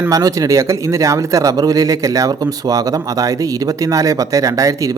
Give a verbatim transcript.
മനോജ് നെടിയാക്കൽ. ഇന്ന് രാവിലത്തെ റബ്ബർ വിലയിലേക്ക് എല്ലാവർക്കും സ്വാഗതം. അതായത് ഇരുപത്തിനാല് പത്ത് രണ്ടായിരത്തി ഇരുപത്തി